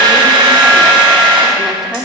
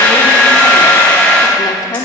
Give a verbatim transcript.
Vielleicht